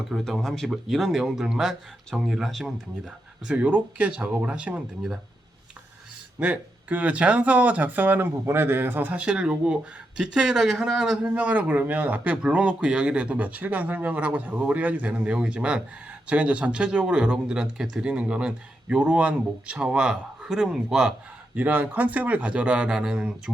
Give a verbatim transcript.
교류다운 삼십을 이런 내용들만 정리를 하시면 됩니다. 그래서 이렇게 작업을 하시면 됩니다. 네, 그 제안서 작성하는 부분에 대해서 사실 요거 디테일하게 하나하나 설명하라 그러면 앞에 불러놓고 이야기를 해도 며칠간 설명을 하고 작업을 해야지 되는 내용이지만 제가 이제 전체적으로 여러분들한테 드리는 거는 이러한 목차와 흐름과 이러한 컨셉을 가져라 라는